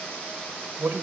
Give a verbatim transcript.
What is